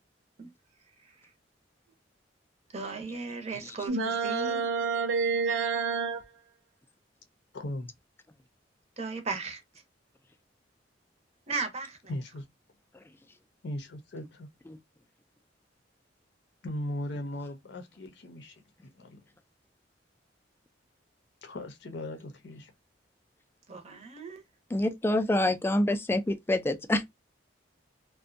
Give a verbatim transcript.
Do you eres con دای بخت نه بخت نه ایشو ستا مور مار بخت یکی میشه تو هستی برات اوکیش واقعا یه دور رایگان به سپید بده جن